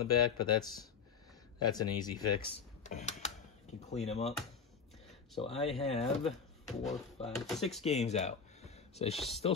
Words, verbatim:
the back, but that's that's an easy fix. You can clean them up. So I have four, five, six games out. So it's still